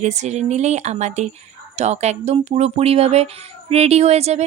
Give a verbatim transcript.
নেড়ে চেড়ে নিলেই আমাদের টক একদম পুরোপুরিভাবে রেডি হয়ে যাবে।